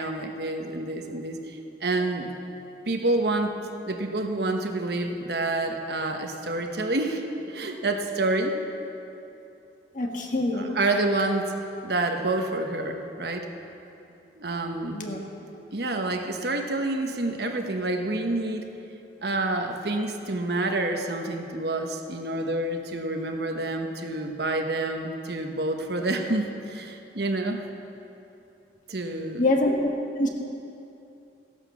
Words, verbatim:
am like this and this and this, and people want the people who want to believe that uh, storytelling, that story, okay, are the ones that vote for her, right? Um, yeah, like storytelling is in everything. Like we need uh, things to matter something to us in order to remember them, to buy them, to vote for them. you know, to Yes, and